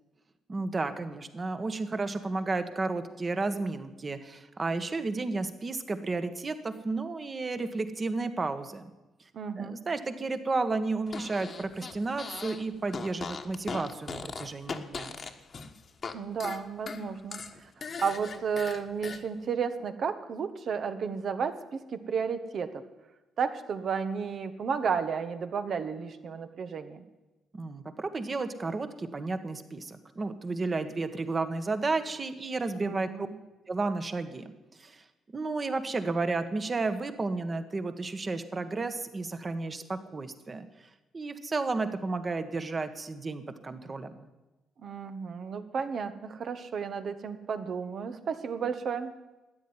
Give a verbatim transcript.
Да, конечно, очень хорошо помогают короткие разминки, а еще ведение списка приоритетов, ну и рефлективные паузы. Э, Мгм. Знаешь, такие ритуалы, они уменьшают прокрастинацию и поддерживают мотивацию на протяжении дня. Да, возможно. А вот э, мне еще интересно, как лучше организовать списки приоритетов, так, чтобы они помогали, а не добавляли лишнего напряжения? М, Попробуй делать короткий, понятный список. Ну, вот выделяй две-три главные задачи и разбивай крупные Мгм. дела на шаги. Ну и вообще говоря, отмечая выполненное, ты вот ощущаешь прогресс и сохраняешь спокойствие. И в целом это помогает держать день под контролем. Мгм. Ну, понятно, хорошо, я над этим подумаю. Спасибо большое.